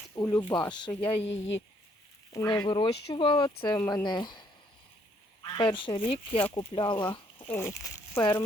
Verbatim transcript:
у Любаші. Я її не вирощувала. Це в мене перший рік я купляла у фермера.